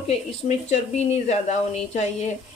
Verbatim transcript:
कि इसमें चर्बी नहीं ज़्यादा होनी चाहिए।